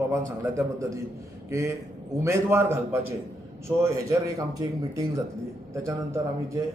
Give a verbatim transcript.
बाबान सांगल्या त्या पद्दतीन की उमेदवार घालपाचे. सो हेचेर एक आमची एक मिटींग जातली. त्याच्या नंतर आमी जे